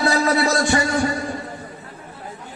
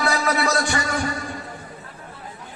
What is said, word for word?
নবী বলেছেন